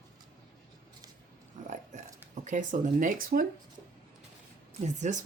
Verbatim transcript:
I like that. Okay, so the next one is this